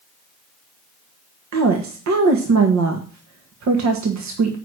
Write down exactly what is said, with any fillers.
Alice, Alice, my love, protested the sweet